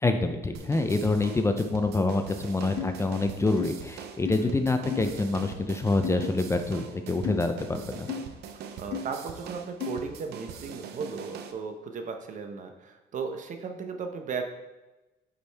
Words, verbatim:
একদমই ঠিক। হ্যাঁ? এই ধরনের ইতিবাচক মনোভাব আমার কাছে মনে হয় থাকা অনেক জরুরি। এটা যদি না থাকে একজন মানুষ কিন্তু সহজে আসলে ব্যর্থতা থেকে উঠে দাঁড়াতে পারবে না। আ তারপর যখন আপনার কোডিংটা মিসিং হলো, তো খুঁজে পাচ্ছিলেন না। তো সেখান থেকে তো আপনি ব্যাক